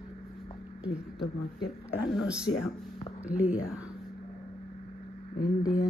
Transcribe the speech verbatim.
Listo, ma che anno sia Lia. Indian